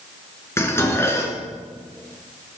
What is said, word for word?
(no speech)